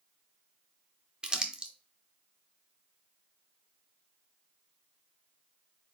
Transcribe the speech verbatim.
(no speech)